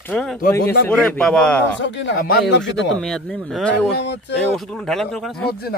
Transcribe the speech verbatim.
ওরে বাবা, এই ওষুধে তো মেয়াদ নেই মনে হচ্ছে। এই ওষুধগুলো ঢালান তো ওখানে।